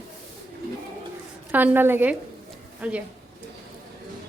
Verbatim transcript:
ঠান্ডা লেগে। এই যে